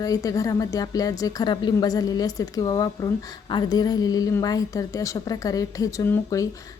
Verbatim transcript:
इथे घरामध्ये आपल्या जे खराब लिंब झालेले असतात किंवा वापरून अर्धी राहिलेली लिंब आहे तर ते अशा प्रकारे ठेचून मोकळी